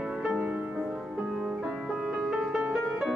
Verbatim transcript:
(no speech)